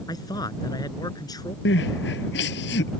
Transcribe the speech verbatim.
I thought that I had more control.